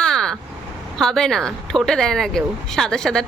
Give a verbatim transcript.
হবে না, ঠোঁটে দেয় না কেউ সাদা সাদা